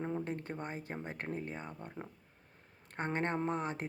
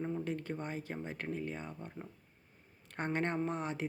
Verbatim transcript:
കൊണ്ട് എനിക്ക് വായിക്കാൻ പറ്റണില്ല പറഞ്ഞു. അങ്ങനെ അമ്മ ആദ്യം